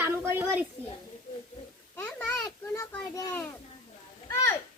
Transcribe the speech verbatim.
কাম কৰিব দিছি এ মা একো নকয় দে